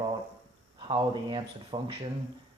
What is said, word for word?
about how the amps would function